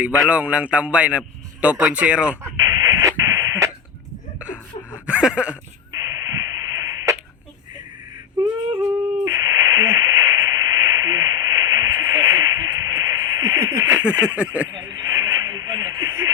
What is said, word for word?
Balong ng tambay na two point oh.